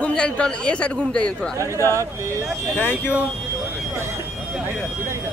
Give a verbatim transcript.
घूम जाए, ये साइड घूम जाइए थोड़ा। Thank you.